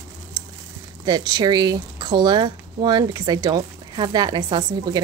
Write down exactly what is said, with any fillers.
the cherry cola one because I don't have that, and I saw some people get